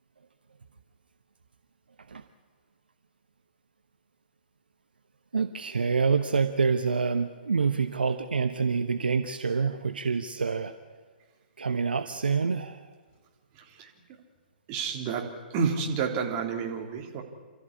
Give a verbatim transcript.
Okay, it looks like there's a movie called Anthony the Gangster, which is uh, coming out soon. Is that is that an anime movie?